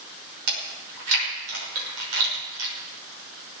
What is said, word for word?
(no speech)